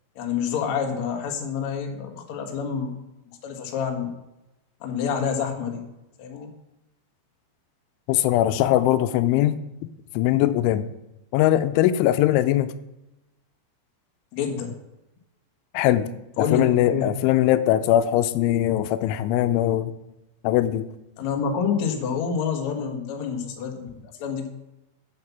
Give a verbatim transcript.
يعني مش ذوق عادي، باحس إن أنا إيه، باختار أفلام مختلفة شوية عن عن اللي هي عليها زحمة دي، فاهمني؟ بص انا هرشح لك برضه فيلمين، الفيلمين دول قدام. وانا انت ليك في الافلام القديمه؟ جدا. حلو. قول الافلام اللي لي. الافلام اللي هي بتاعت سعاد حسني وفاتن حمامه والحاجات دي. أنا ما كنتش بقوم وأنا صغير من قدام المسلسلات الأفلام دي.